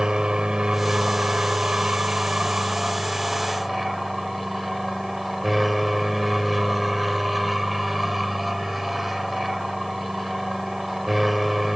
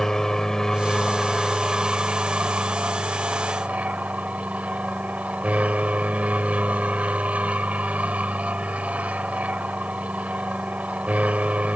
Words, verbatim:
(no speech)